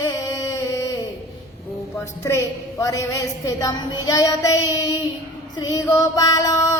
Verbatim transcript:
गोपस्त्रे परिवेष्टितं विजयते श्रीगोपाल।